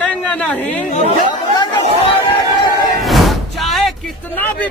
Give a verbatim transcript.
नहीं, चाहे कितना भी